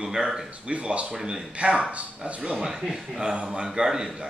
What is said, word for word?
Americans. We've lost twenty million pounds. That's real money um, on guardian ducks.